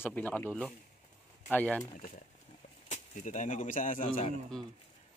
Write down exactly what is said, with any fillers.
Sa pinakadulo. Ayan. Ito siya. Dito tayo nag-umpisa sa mm, mm.